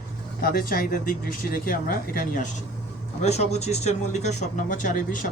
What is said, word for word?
তাদের চাহিদার দিক দৃষ্টি রেখে আমরা এটা নিয়ে আসছি। আমাদের সর্বোচ্চ স্টার মল্লিকা শপ নাম্বার চারে বিশ